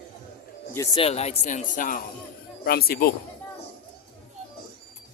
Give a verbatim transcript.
Giselle Lights and Sound from Cebu.